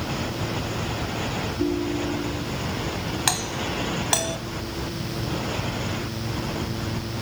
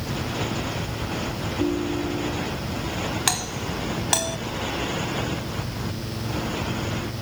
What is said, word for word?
(no speech)